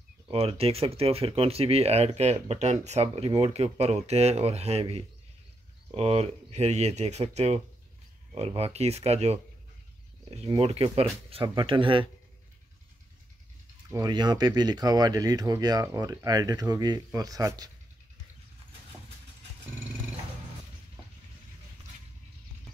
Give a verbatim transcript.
और देख सकते हो फ्रीक्वेंसी भी ऐड के बटन सब रिमोट के ऊपर होते हैं और हैं भी। और फिर ये देख सकते हो, और बाकी इसका जो रिमोट के ऊपर सब बटन हैं, और यहाँ पे भी लिखा हुआ डिलीट हो गया और एडिट होगी और सच।